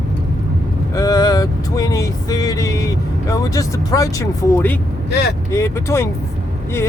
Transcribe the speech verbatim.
uh, twenty, thirty, uh, we're just approaching forty. Yeah. Yeah, between, yeah,